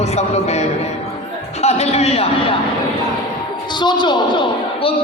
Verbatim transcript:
सब लोग गए। हालेलुया। सोचो वो